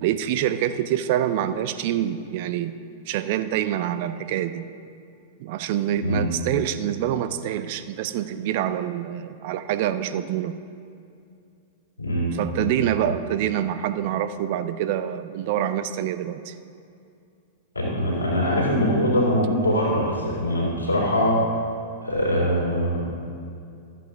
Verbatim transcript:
لقيت في شركات كتير فعلا ما عندهاش تيم يعني شغال دايما على الحكايه دي، عشان ما ما تستاهلش بالنسبه لهم، ما تستاهلش انفستمنت كبير على ال- على حاجه مش مضمونه. امم فابتدينا بقى ابتدينا مع حد نعرفه، وبعد كده بندور على ناس تانية دلوقتي. ايوه انا عارف الموضوع ده موجود بره، بس ما بصراحه آه،